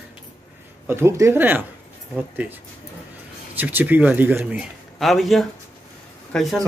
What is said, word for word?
और धूप देख रहे हैं आप, बहुत तेज चिपचिपी वाली गर्मी। हाँ भैया कैसा